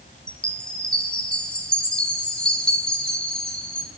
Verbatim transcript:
(no speech)